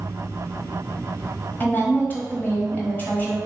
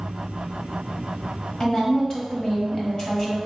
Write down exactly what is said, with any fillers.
And then they took the maiden and her treasure